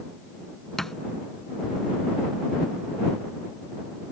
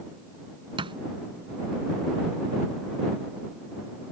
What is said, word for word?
(no speech)